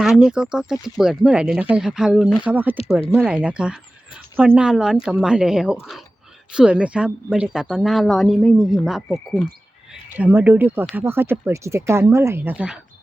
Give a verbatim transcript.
ร้านนี้ก็ก็ก็จะเปิดเมื่อไหร่เลยนะคะพาไปดูนะคะว่าเขาจะเปิดเมื่อไหร่นะคะพอหน้าร้อนกลับมาแล้วสวยไหมครับบรรยากาศตอนหน้าร้อนนี้ไม่มีหิมะปกคลุมเดี๋ยวมาดูดีกว่าครับว่าเขาจะเปิดกิจการเมื่อไหร่นะคะ